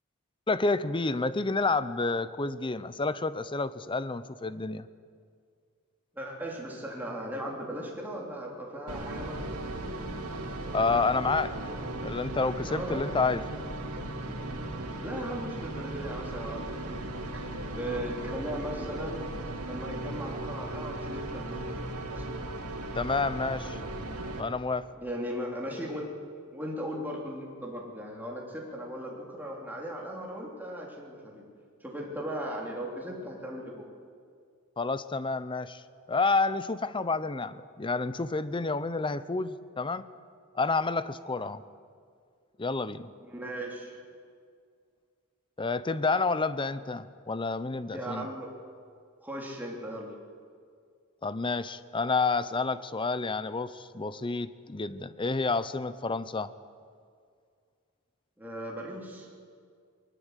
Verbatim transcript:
لك ايه يا كبير، ما تيجي نلعب كويز جيم؟ اسالك شويه اسئله وتسالني ونشوف ايه الدنيا. ماشي، بس احنا هنلعب ببلاش كده ولا هيبقى فيها حاجة برضو؟ آه انا معاك. اللي انت لو كسبت اللي انت اه عايزه. لا يا عم، مش للدرجة دي يا عم، ثانية واحدة. اه، نخليها مثلا لما نتجمع بكرة على القهوة ننزل نبدأ بالجيم. ماشي. تمام ماشي. انا موافق. يعني ما- ماشي وانت وانت قول برضو اللي انت برضو، يعني لو انا كسبت انا بقول لك بكرة واحنا قاعدين على القهوة انا وانت عشرين مشاريع. شوف انت بقى، يعني لو كسبت هتعمل ايه بكرة؟ خلاص تمام ماشي، آه نشوف احنا وبعدين نعمل، يعني نشوف ايه الدنيا ومين اللي هيفوز. تمام. انا هعمل لك سكور اهو. يلا بينا. ماشي آه تبدا انا ولا ابدا انت ولا مين يبدا يا فينا؟ عم، خش انت يلا. طب ماشي، انا اسالك سؤال يعني بص بسيط جدا. ايه هي عاصمه فرنسا؟ اه، باريس.